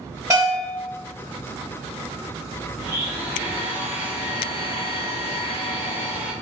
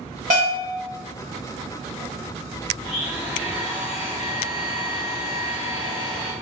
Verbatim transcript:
(no speech)